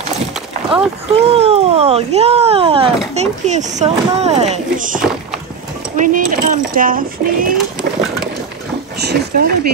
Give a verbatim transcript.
Oh, cool. Yeah. Thank you so much. We need um Daphne. She's got to be